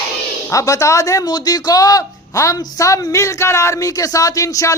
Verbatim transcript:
अब बता दें मोदी को, हम सब मिलकर आर्मी के साथ इंशाल्लाह